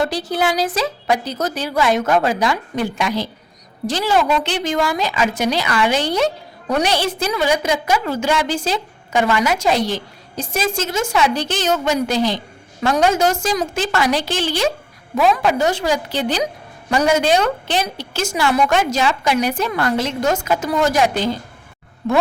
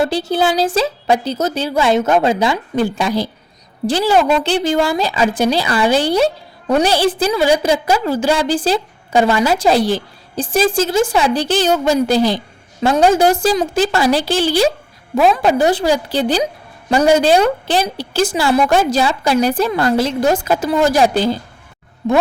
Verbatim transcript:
रोटी खिलाने से पति को दीर्घ आयु का वरदान मिलता है। जिन लोगों के विवाह में अड़चने आ रही है उन्हें इस दिन व्रत रखकर रुद्राभिषेक करवाना चाहिए। इससे शीघ्र शादी के योग बनते हैं। मंगल दोष से मुक्ति पाने के लिए भौम प्रदोष व्रत के दिन मंगलदेव के इक्कीस नामों का जाप करने से मांगलिक दोष खत्म हो जाते हैं।